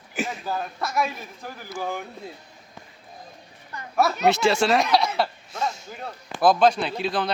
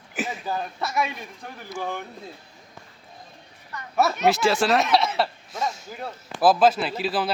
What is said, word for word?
মিষ্টি আছে না? অভ্যাস নাই কিরকম